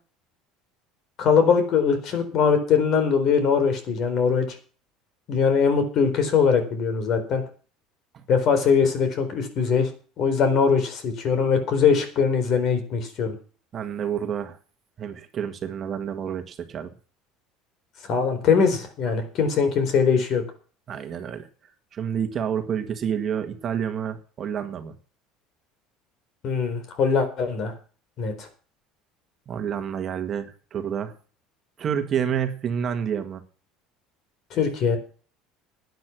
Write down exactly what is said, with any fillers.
kalabalık ve ırkçılık muhabbetlerinden dolayı Norveç diyeceğim. Norveç dünyanın en mutlu ülkesi olarak biliyoruz zaten. Refah seviyesi de çok üst düzey. O yüzden Norveç'i seçiyorum ve kuzey ışıklarını izlemeye gitmek istiyorum. Ben de burada hemfikirim seninle. Ben de Norveç seçerdim. Sağlam, temiz yani. Kimsenin kimseyle işi yok. Aynen öyle. Şimdi iki Avrupa ülkesi geliyor. İtalya mı, Hollanda mı? Hmm, Hollanda net. Hollanda geldi turda. Türkiye mi, Finlandiya mı? Türkiye.